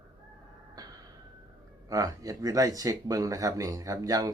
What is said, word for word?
อ่ะเอ็ดวิไลเช็คเบิ่งนะครับนี่ครับยัง